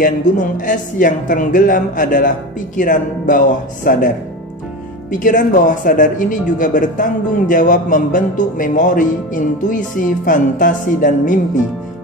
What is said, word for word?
Gunung es yang tenggelam adalah pikiran bawah sadar. Pikiran bawah sadar ini juga bertanggung jawab membentuk memori, intuisi, fantasi, dan mimpi